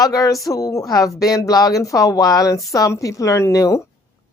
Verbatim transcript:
bloggers who have been blogging for a while, and some people are new.